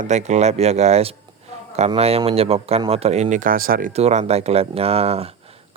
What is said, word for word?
rantai klep ya guys, karena yang menyebabkan motor ini kasar itu rantai klepnya.